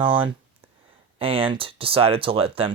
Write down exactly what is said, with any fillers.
on, and decided to let them